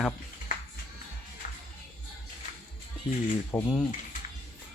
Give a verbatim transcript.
ครับที่ผม